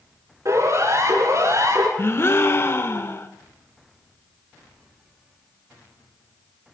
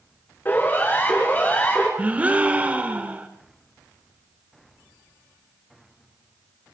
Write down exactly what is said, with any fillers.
(no speech)